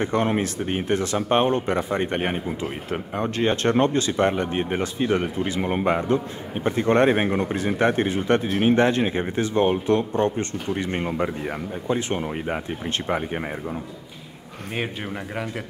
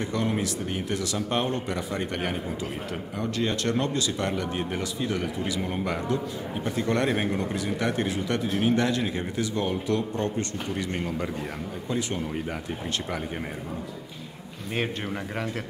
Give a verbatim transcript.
Economist di Intesa San Paolo per affari italiani punto it. Oggi a Cernobbio si parla di, della sfida del turismo lombardo, in particolare vengono presentati i risultati di un'indagine che avete svolto proprio sul turismo in Lombardia. Quali sono i dati principali che emergono? Emerge una grande